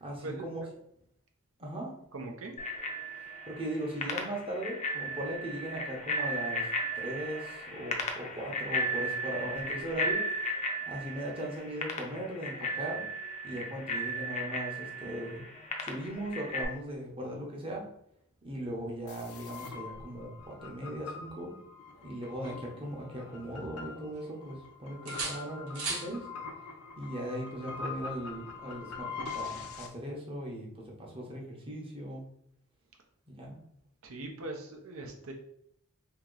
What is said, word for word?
Así pues, como... Ajá. ¿Cómo qué? Porque yo digo, si llegan más tarde, como ponle que lleguen acá como a las tres o, o cuatro o por eso, para entre ese horario, así me da chance a mí de comer, de empacar, y ya cuando llegue nada más este, subimos o acabamos de guardar lo que sea, y luego ya llegamos allá como cuatro y media, cinco, y luego de aquí a como aquí acomodo y todo eso, pues pone que es una hora, seis, y ya de ahí pues ya pueden ir al, al SmartFit a, a hacer eso, y pues de paso hacer ejercicio. Ya. Sí, pues, este,